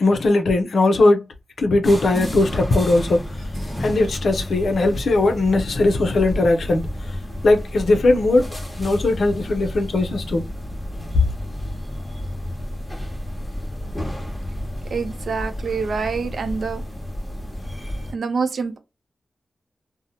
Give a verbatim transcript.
emotionally drained, and also it, it will be too tired to step out also. And it's stress free and helps you avoid unnecessary social interaction. Like it's different mood, and also it has different different choices too. Exactly right. And the and the most imp-